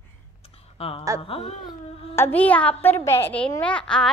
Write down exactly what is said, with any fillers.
अब, अभी यहाँ पर बहरीन में आठ